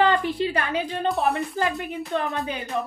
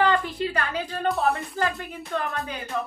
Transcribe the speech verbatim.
পিসির গানের জন্য কমেন্টস লাগবে কিন্তু আমাদের।